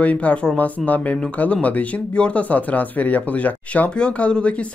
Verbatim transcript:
Higuain performansından memnun kalınmadığı için bir orta saha transferi yapılacak. Şampiyon kadrodaki